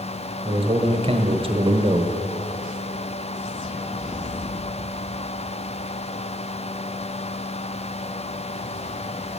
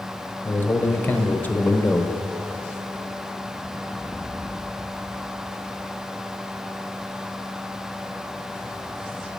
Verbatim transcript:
We'll hold the candle to the window.